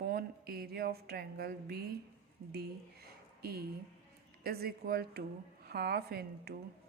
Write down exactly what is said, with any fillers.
upon area of triangle B D E is equal to half into